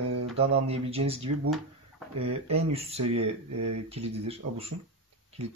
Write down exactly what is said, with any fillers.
dan anlayabileceğiniz gibi bu en üst seviye kilididir Abus'un.